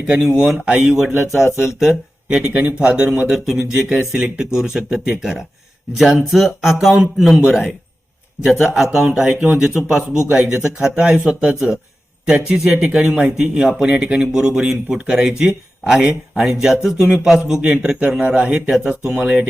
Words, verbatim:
ठिकाणी वन आई वडिलाचा असेल तर या ठिकाणी फादर मदर तुम्ही जे काही सिलेक्ट करू शकता ते करा. ज्यांचं अकाउंट नंबर आहे, ज्याचा अकाउंट आहे किंवा ज्याचं पासबुक आहे, ज्याचं खातं आहे स्वतःचं, त्याचीच या ठिकाणी माहिती आपण या ठिकाणी बरोबर इनपुट करायची आहे. आणि ज्याचंच तुम्ही पासबुक एंटर करणार आहे त्याचाच तुम्हाला या